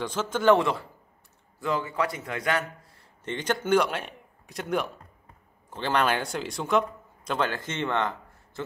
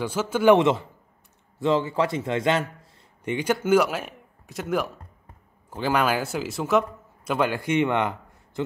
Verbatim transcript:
sản xuất rất lâu rồi, do cái quá trình thời gian thì cái chất lượng ấy, cái chất lượng của cái màng này nó sẽ bị xuống cấp. Do vậy là khi mà chúng